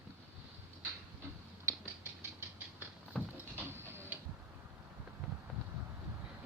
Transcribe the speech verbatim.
(no speech)